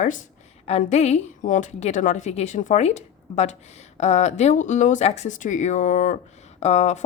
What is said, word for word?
and they won't get a notification for it, but uh, they will lose access to your uh,